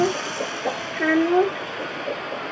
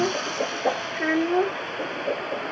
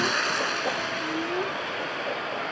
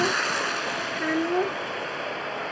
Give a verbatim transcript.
Hano